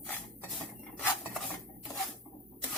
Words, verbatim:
(no speech)